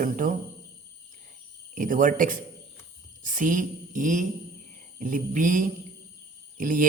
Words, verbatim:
ಉಂಟು. ಇದು vertex C, E, ಇಲ್ಲಿ ಬಿ, ಇಲ್ಲಿ ಎ